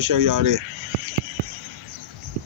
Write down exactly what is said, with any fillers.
Başarı yare.